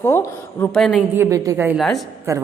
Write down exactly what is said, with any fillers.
को रुपए नहीं दिए बेटे का इलाज करवा।